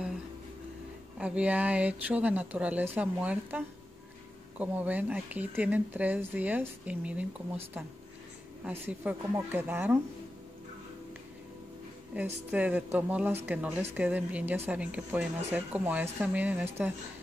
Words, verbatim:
había hecho de naturaleza muerta. Como ven, aquí tienen tres días y miren cómo están. Así fue como quedaron. Este, de tomos las que no les queden bien, ya saben que pueden hacer, como esta. Miren, esta